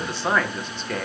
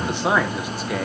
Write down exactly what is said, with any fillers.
The scientists came.